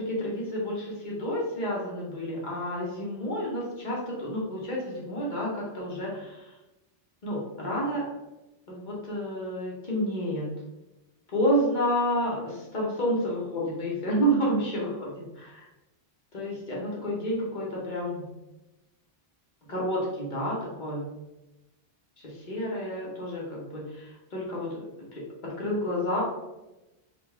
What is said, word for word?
Такие традиции больше с едой связаны были, а зимой у нас часто, т ну, получается, зимой, да, как-то уже, ну, рано вот, э, темнеет, поздно с там солнце выходит, ну, если оно там вообще выходит. То есть оно такой день какой-то прям короткий, да, такой. Всё серое, тоже как бы только вот, э, при открыл глаза